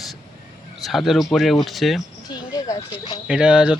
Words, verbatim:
ছাদের উপরে উঠছে। এটা